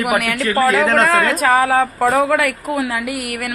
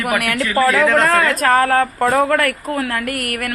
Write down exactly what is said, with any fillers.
ఉన్నాయండి. పొడవు కూడా చాలా పొడవు కూడా ఎక్కువ ఉందండి. ఈవెన్